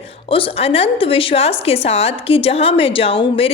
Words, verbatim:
उस अनंत विश्वास के साथ कि जहाँ मैं जाऊँ मेरे